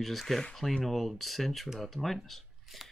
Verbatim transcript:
You just get plain old cinch without the minus.